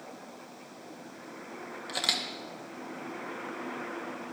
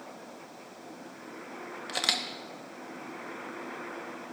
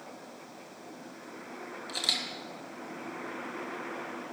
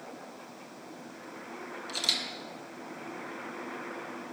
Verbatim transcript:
(no speech)